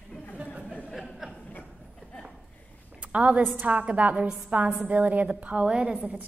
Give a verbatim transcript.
All this talk about the responsibility of the poet as if it's